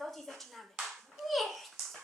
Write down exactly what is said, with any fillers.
To i zaczynamy. Nie chcę.